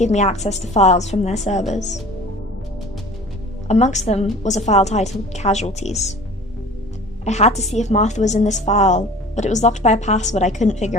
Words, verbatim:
give me access to files from their servers. Amongst them was a file titled Casualties. I had to see if Martha was in this file, but it was locked by a password I couldn't figure